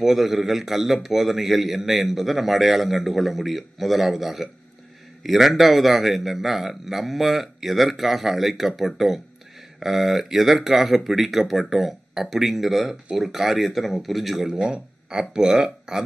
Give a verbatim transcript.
போதகர்கள், கள்ள போதனைகள் என்ன என்பதை நம்ம அடையாளம் கண்டுகொள்ள முடியும் முதலாவதாக. இரண்டாவதாக என்னன்னா, நம்ம எதற்காக அழைக்கப்பட்டோம், எதற்காக பிடிக்கப்பட்டோம் அப்படிங்கிற ஒரு காரியத்தை நம்ம புரிஞ்சுக்கொள்வோம். அப்போ